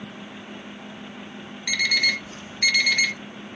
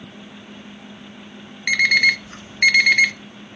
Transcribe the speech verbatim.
(no speech)